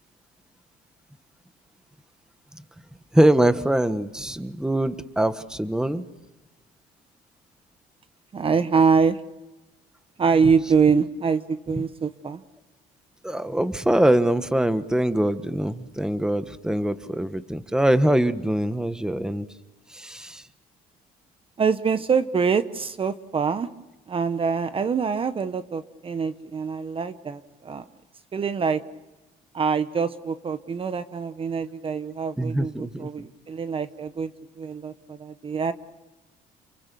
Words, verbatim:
Hey, my friends, good afternoon. Hi, hi. How are you doing? How is it going so far? Uh, I'm fine, I'm fine. Thank God, you know. Thank God, thank God for everything. So, how, how are you doing? How's your end? Oh, it's been so great so far, and uh, I don't know. I have a lot of energy, and I like that. Uh, it's feeling like I just woke up. You know that kind of energy that you have when you woke up. You're feeling like you're going to do a lot for that day. I,